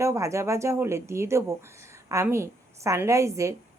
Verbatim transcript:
শাকটাও ভাজা ভাজা হলে দিয়ে দেবো আমি সানরাইজের